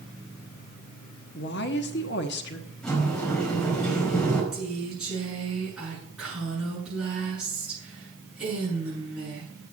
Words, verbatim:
Why is the oyster D J Iconoblast in the mix?